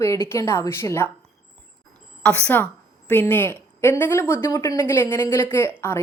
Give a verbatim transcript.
പേടിക്കേണ്ട ആവശ്യമില്ല. അഫ്സ, പിന്നെ എന്തെങ്കിലും ബുദ്ധിമുട്ടുണ്ടെങ്കിൽ എങ്ങനെയെങ്കിലുമൊക്കെ അറിയാം.